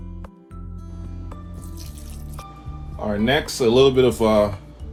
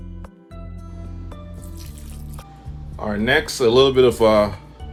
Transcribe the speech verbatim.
All right, next, a little bit of uh,